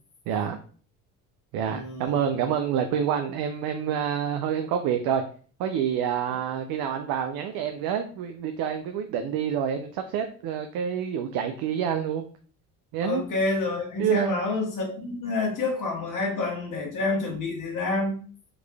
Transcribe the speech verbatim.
Dạ. Dạ, cảm ơn cảm ơn lời khuyên của anh. Em em à, thôi em có việc rồi. Có gì à, khi nào anh vào nhắn cho em với, đi cho em cái quyết định đi rồi em sắp xếp ờ, cái vụ chạy kia với anh luôn nhé. Ok rồi, anh Chứ, xem báo sớm, à, trước khoảng một hai tuần để cho em chuẩn bị thời gian.